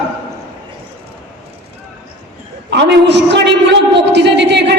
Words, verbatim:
আমি উস্কানিমূলক বক্তৃতা দিতে এখানে